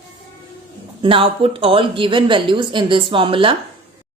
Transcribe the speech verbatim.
Now put all given values in this formula.